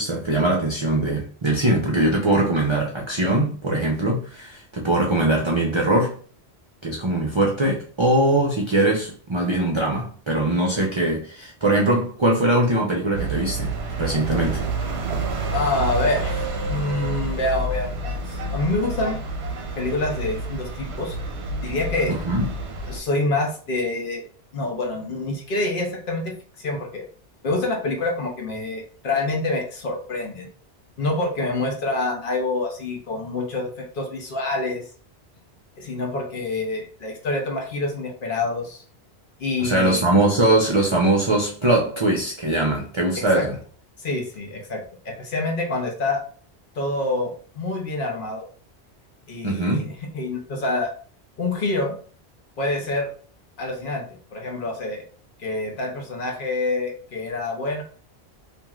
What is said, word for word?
o sea, te llama la atención de, del cine, porque yo te puedo recomendar acción, por ejemplo, te puedo recomendar también terror, que es como mi fuerte, o si quieres, más bien un drama, pero no sé qué. Por ejemplo, ¿cuál fue la última película que te viste recientemente? A ver, mmm, veamos, veamos. A mí me gustan películas de dos tipos. Diría que uh-huh. soy más de... No, bueno, ni siquiera diría exactamente ficción, porque me gustan las películas como que me realmente me sorprenden. No porque me muestran algo así con muchos efectos visuales, sino porque la historia toma giros inesperados. Y... O sea, los famosos, los famosos plot twists que llaman. ¿Te gusta eso? Sí, sí, exacto. Especialmente cuando está todo muy bien armado. Y, uh-huh. y o sea, un giro puede ser alucinante. Por ejemplo, o sea, que tal personaje que era bueno